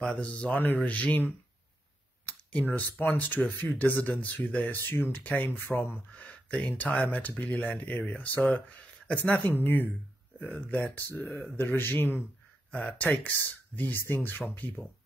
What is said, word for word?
by the ZANU regime in response to a few dissidents who they assumed came from the entire Matabeleland area. So it's nothing new uh, that uh, the regime uh, takes these things from people.